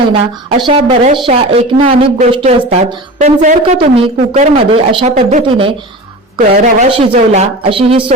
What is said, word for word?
ना अशा बऱ्याचशा एक ना अनेक गोष्टी असतात, पण जर का तुम्ही कुकरमध्ये अशा पद्धतीने रवा शिजवला, अशी ही